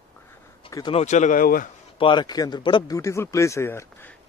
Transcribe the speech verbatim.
कितना ऊंचा लगाया हुआ है पार्क के अंदर, बड़ा ब्यूटीफुल प्लेस है यार।